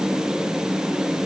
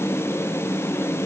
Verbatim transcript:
(no speech)